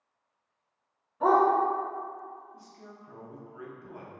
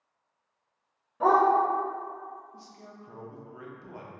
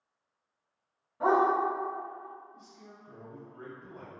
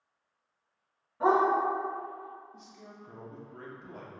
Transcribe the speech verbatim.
Oh, this guy crawled with great delight.